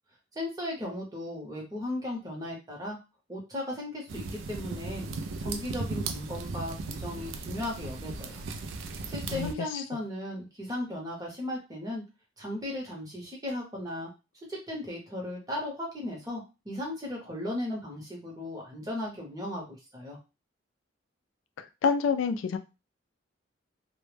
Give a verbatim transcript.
센서의 경우도 외부 환경 변화에 따라 오차가 생길 수 있기 때문에 정기적인 점검과 조정이 중요하게 여겨져요. 실제 알겠어. 현장에서는 기상 변화가 심할 때는 장비를 잠시 쉬게 하거나 수집된 데이터를 따로 확인해서 이상치를 걸러내는 방식으로 안전하게 운영하고 있어요. 극단적인 기상